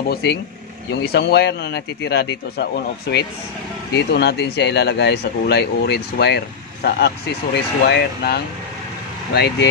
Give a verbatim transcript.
Bossing, yung isang wire na natitira dito sa on-off switch, dito natin siya ilalagay sa kulay orange wire, sa accessories wire ng radiator.